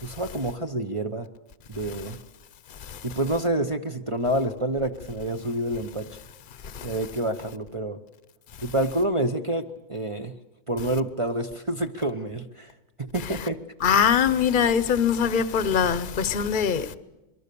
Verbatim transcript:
usaba como hojas de hierba. De... Y pues no sé, decía que si tronaba la espalda era que se me había subido el empache. Que había que bajarlo, pero... Y para el colmo me decía que eh, por no eruptar después de comer. Ah, mira, eso no sabía por la cuestión de,